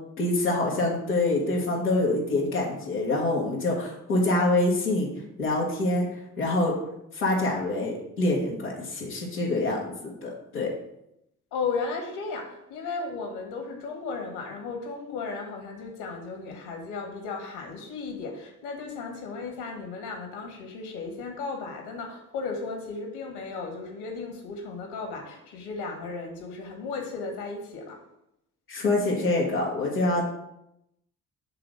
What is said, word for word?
彼此好像对对方都有一点感觉，然后我们就互加微信聊天，然后发展为恋人关系，是这个样子的。对，哦，原来是这样，因为我们都是中国人嘛，然后中国人好像就讲究女孩子要比较含蓄一点，那就想请问一下，你们两个当时是谁先告白的呢？或者说，其实并没有就是约定俗成的告白，只是两个人就是很默契的在一起了。说起这个，我就要